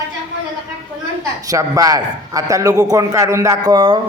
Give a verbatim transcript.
शाबास. आता लघुकोण काढून दाखव.